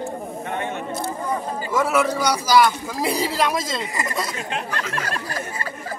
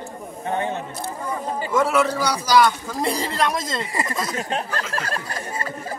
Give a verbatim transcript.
Orang luar biasa, ini bilang aja.